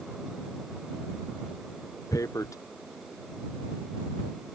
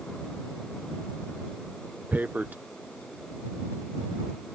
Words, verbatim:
paper